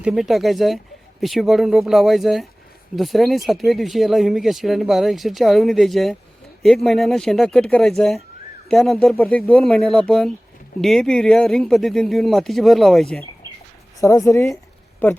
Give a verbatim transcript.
मीठ टाकायचं आहे, पिशवी पाडून रोप लावायचं आहे. दुसऱ्याने सातव्या दिवशी याला ह्युमिक ॲसिड आणि बारा एक्सिडची आळवणी द्यायची आहे. एक महिन्यानं शेंडा कट करायचा आहे. त्यानंतर प्रत्येक दोन महिन्याला आपण D A P urea ring पद्धतीने देऊन मातीची भर लावायची आहे. सरासरी प्रत्येक